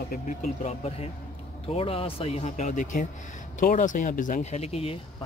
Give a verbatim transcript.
यहाँ पे बिल्कुल बराबर है। थोड़ा सा यहाँ पे आप देखें, थोड़ा सा यहाँ पे जंग है, लेकिन ये